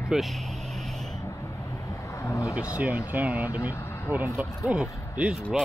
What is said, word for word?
fish. And you can see on camera, let me hold them back. Oh, these rough.